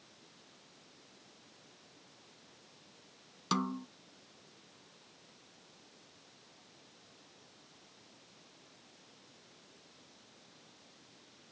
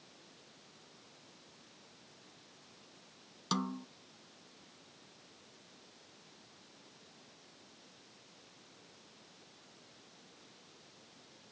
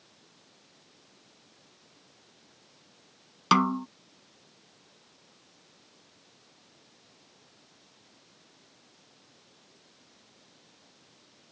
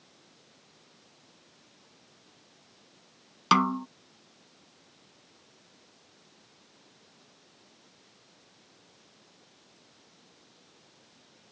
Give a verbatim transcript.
(no speech)